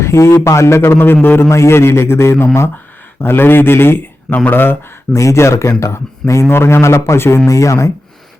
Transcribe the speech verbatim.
ഈ പാലിലെ കിടന്ന് വെന്ത് വരുന്ന ഈ അരിയിലേക്ക് ഇതേ നമ്മൾ നല്ല രീതിയിൽ നമ്മുടെ നെയ്യ് ചേർക്കേണ്ട. നെയ്യ് എന്ന് പറഞ്ഞാൽ നല്ല പശുവിൻ നെയ്യാണ്.